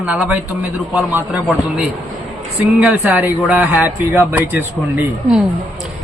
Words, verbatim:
నలభై తొమ్మిది రూపాయలు మాత్రమే పడుతుంది. సింగిల్ శారీ కూడా హ్యాపీగా బై చేసుకోండి.